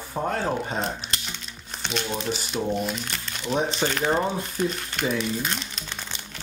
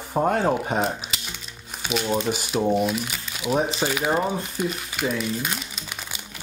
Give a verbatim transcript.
final pack for the Storm. Let's see, they're on fifteen.